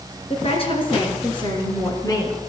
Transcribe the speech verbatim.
The French have a saying concerning more of Maine.